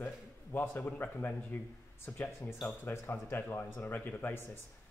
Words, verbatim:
that whilst I wouldn't recommend you subjecting yourself to those kinds of deadlines on a regular basis,